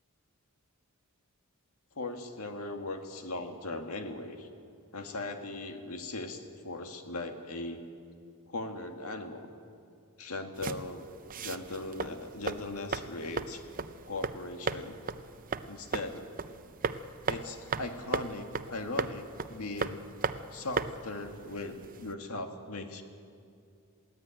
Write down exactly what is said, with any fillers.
Force never works long term anyway. Anxiety resists force like a cornered animal. Gentle, gentle, gentleness creates cooperation. Instead, it's iconic, ironic being softer with yourself makes